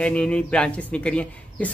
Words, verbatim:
नई नई ब्रांचेस निकली हैं।